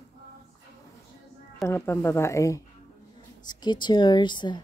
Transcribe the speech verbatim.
Mga pambabae. Skechers.